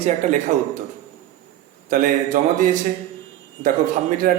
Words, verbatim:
একটা লেখা উত্তর, তাহলে জমা দিয়েছে। দেখো সাবমিটের